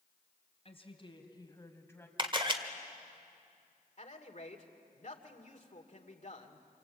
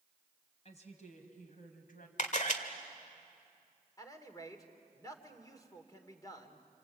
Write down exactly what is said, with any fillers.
As he did, he heard a dragon. At any rate, nothing useful can be done